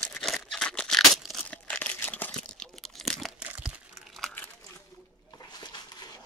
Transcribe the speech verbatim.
(no speech)